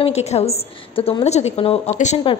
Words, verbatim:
আমি cake house. তো তোমরা যদি কোনো অকেশন